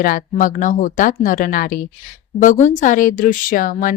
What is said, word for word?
रात मग्न होतात नरनारी. बघून सारे दृश्य मन